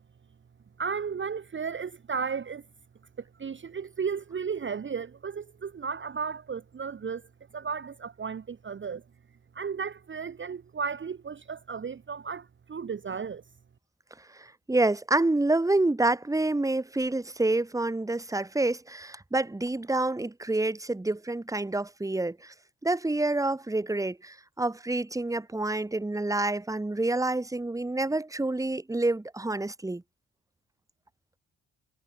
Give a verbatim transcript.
And when fear is tied is expectation, it feels really heavier because it's just not about personal risk, it's about disappointing others. And that fear can quietly push us away from our true desires. Yes, and living that way may feel safe on the surface, but deep down it creates a different kind of fear. The fear of regret, of reaching a point in life and realizing we never truly lived honestly.